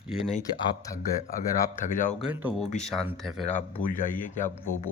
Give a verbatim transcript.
ये नहीं कि आप थक गए, अगर आप थक जाओगे तो वो भी शांत है, फिर आप भूल जाइए कि आप वो